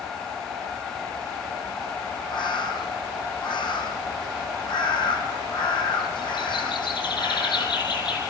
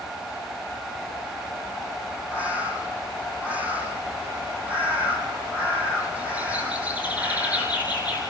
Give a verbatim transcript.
(no speech)